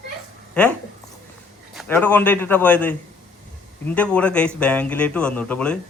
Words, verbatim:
ഏ എവിടെ കൊണ്ടുപോയിട്ടാ പോയത്? എന്റെ കൂടെ ഗൈസ് ബാങ്കിലേക്ക് വന്നു കേട്ടോ. നമ്മള്